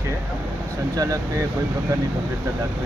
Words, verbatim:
છે. સંચાલકે કોઈ પ્રકારની ગંભીરતા દાખવી